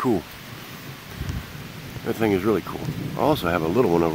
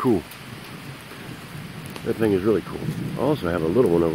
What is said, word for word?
Cool. That thing is really cool. I also have a little one over